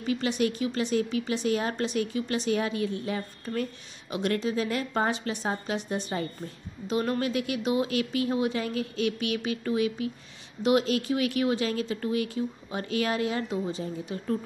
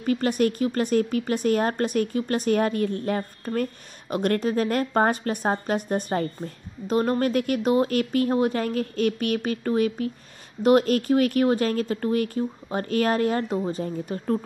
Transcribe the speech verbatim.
P plus A Q plus A P plus A R plus A Q plus A R ये left में और greater than है पाँच plus सात plus दस राइट में। दोनों में देखिए दो ए पी हो जाएंगे, A P A P to A P, दो ए क्यू ए क्यू हो जाएंगे तो टू ए क्यू और ए आर ए आर दो हो जाएंगे तो टू